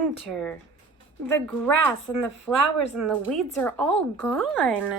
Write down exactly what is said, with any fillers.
Winter. The grass and the flowers and the weeds are all gone.